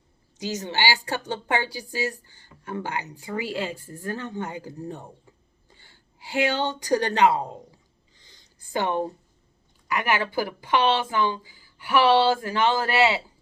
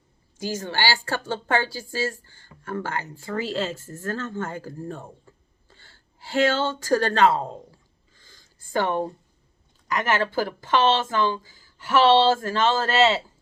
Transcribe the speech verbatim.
These last couple of purchases, I'm buying three X's. And I'm like, no. Hell to the no. So I got to put a pause on hauls and all of that